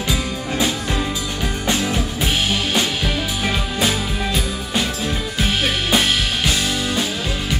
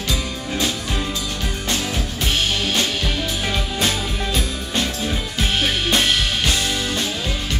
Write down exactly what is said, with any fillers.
(no speech)